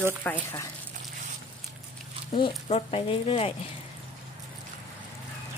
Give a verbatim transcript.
ลดไปค่ะนี่ลดไปเรื่อยๆ